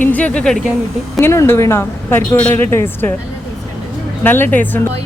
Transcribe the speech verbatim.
ഇഞ്ചിയൊക്കെ കടിക്കാൻ കിട്ടും. ഇങ്ങനെയുണ്ട് വീണ പരിപ്പുവടയുടെ ടേസ്റ്റ്? നല്ല ടേസ്റ്റ് ഉണ്ട്.